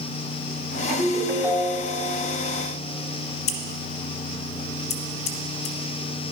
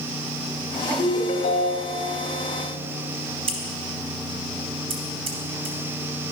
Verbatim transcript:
(no speech)